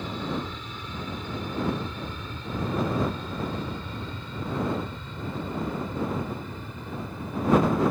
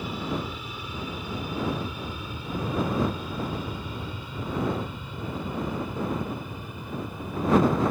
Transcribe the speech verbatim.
(no speech)